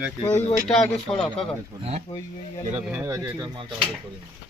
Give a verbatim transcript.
ওই ওইটা আগে সরা কাকা হ্যাঁ ওই ওই এটা ভেঙে গেছে, এটা মালটা আগে সরিয়ে